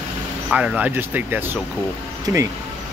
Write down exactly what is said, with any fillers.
I don't know, I just think that's so cool to me.